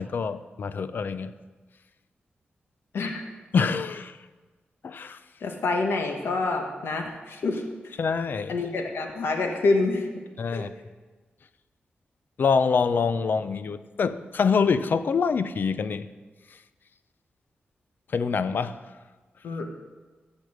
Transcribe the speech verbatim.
ก็มาเถอะอะไรเงี้ย จะไซส์ไหนก็นะ ใช่ อันนี้เกิดอาการท้าเกิดขึ้น ใช่ ลองลองลองลองอย่างนี้ดูแต่คาทอลิกเขาก็ไล่ผีกันนี่เคยดูหนังปะ อืม